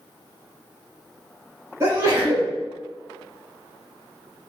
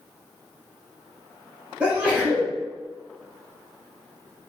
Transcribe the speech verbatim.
(no speech)